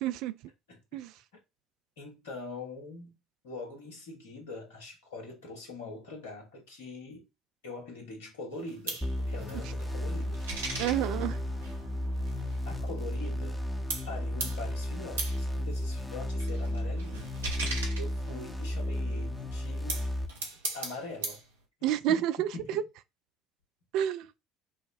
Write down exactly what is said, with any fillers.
Então, logo em seguida, a Chicória trouxe uma outra gata que eu apelidei de Colorida, porque ela era colorida. Uhum. A Colorida pariu vários filhotes. Um desses filhotes era amarelinho. Eu fui e chamei ele de Amarela.